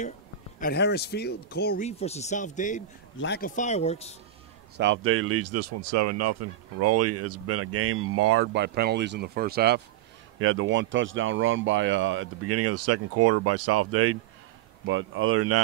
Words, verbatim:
At Harris Field, Coral Reef versus South Dade, lack of fireworks. South Dade leads this one seven nothing. Rowley, it's been a game marred by penalties in the first half. We had the one touchdown run by uh, at the beginning of the second quarter by South Dade, but other than that,